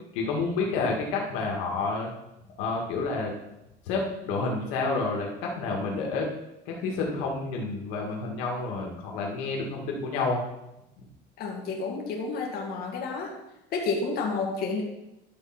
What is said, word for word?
Chị có muốn biết là cái cách mà họ, ờ, kiểu là, xếp đội hình sao, rồi là cách nào mà để các thí sinh không nhìn vào màn hình nhau, rồi hoặc là nghe được thông tin của nhau hông? Ờ, chị cũng chị cũng hơi tò mò cái đó. Với chị cũng tò mò một chuyện